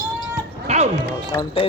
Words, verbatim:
Down. Oh, Sante.